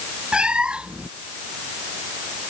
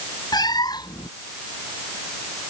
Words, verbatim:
(no speech)